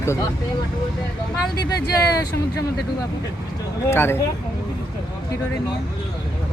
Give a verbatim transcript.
মালদ্বীপে যে সমুদ্রের মধ্যে ডুবাবো কারে কি করে নিয়ে